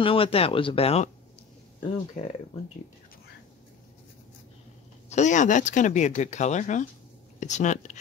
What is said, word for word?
I don't know what that was about. Okay, one, two, three, four. So yeah, that's going to be a good color, huh? It's not,